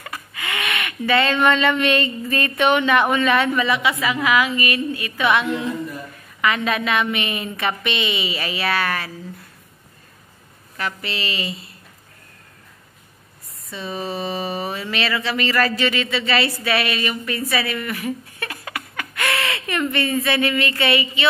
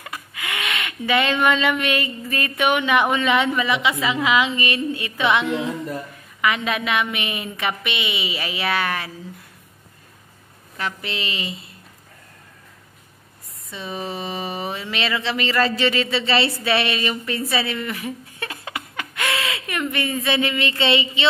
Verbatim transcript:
Dahil malamig dito, naulan, malakas ang hangin. Ito ang handa namin. Kape. Ayan. Kape. So, meron kaming radyo dito guys dahil yung pinsan ni yung pinsan ni Mikay Q